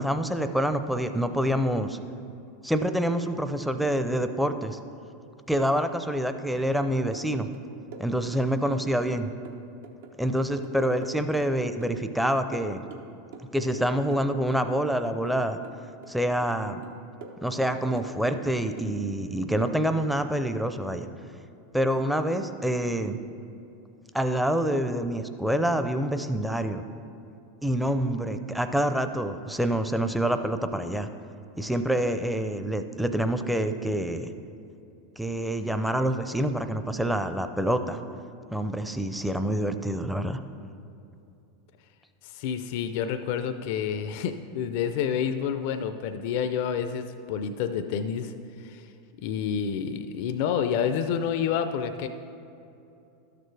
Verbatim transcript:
estábamos en la escuela no, podía, no podíamos... Siempre teníamos un profesor de, de deportes que daba la casualidad que él era mi vecino. Entonces él me conocía bien. Entonces, pero él siempre verificaba que, que si estábamos jugando con una bola, la bola sea, no sea como fuerte y, y, y que no tengamos nada peligroso, vaya. Pero una vez, eh, al lado de, de mi escuela había un vecindario. Y no, hombre, a cada rato se nos, se nos iba la pelota para allá. Y siempre eh, le, le teníamos que, que, que llamar a los vecinos para que nos pase la, la pelota. No, hombre, sí, sí, era muy divertido, la verdad. Sí, sí, yo recuerdo que desde ese béisbol, bueno, perdía yo a veces bolitas de tenis. Y, y no, y a veces uno iba porque...